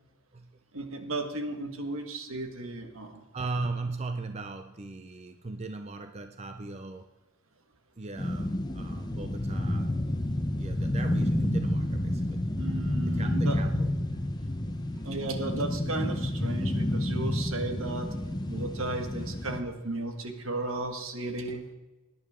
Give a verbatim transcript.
In- in- But in, into which city? Uh, Um, I'm talking about the Cundinamarca, Tapio, yeah, um, Bogota, yeah, that, that region, Cundinamarca, basically, the cap, mm, the that, capital. oh yeah, that, that's kind of strange because you say that Bogota is this kind of multicultural city.